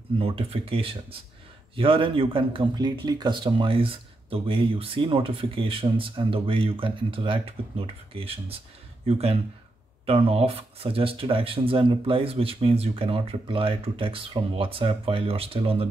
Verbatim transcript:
notifications. Herein you can completely customize the way you see notifications and the way you can interact with notifications. You can turn off suggested actions and replies, which means you cannot reply to texts from WhatsApp while you're still on the